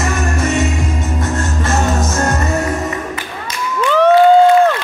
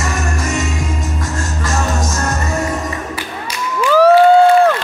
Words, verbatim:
(no speech)